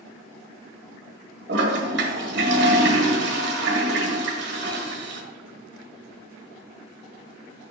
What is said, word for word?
(no speech)